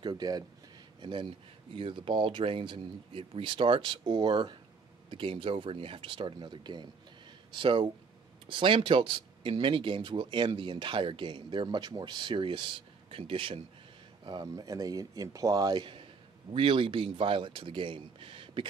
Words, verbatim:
go dead, and then either the ball drains and it restarts, or the game's over and you have to start another game. So slam tilts in many games will end the entire game. They're a much more serious condition, um, and they imply really being violent to the game. Because